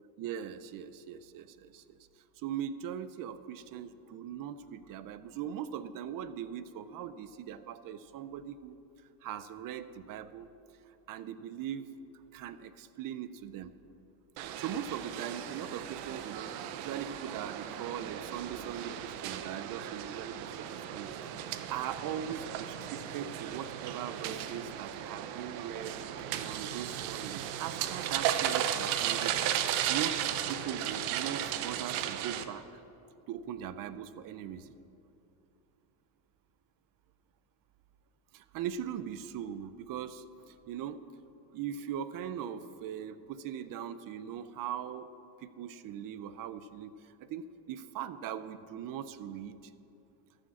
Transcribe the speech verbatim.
Yes, yes, yes, yes, yes, yes. So majority of Christians do not read their Bible. So most of the time, what they wait for, how they see their pastor is somebody who has read the Bible and they believe can explain it to them. So most of the time, a lot of Christians, you know, especially people that they call like Sunday Sunday Christians that are just usually Christians in school, are always restricted to whatever verses that have been read on those Sundays. After that service on Sunday, most people will not bother to go back to open their Bibles for any reason. And it shouldn't be so because, you know, if you're kind of uh, putting it down to, you know, how people should live or how we should live, I think the fact that we do not read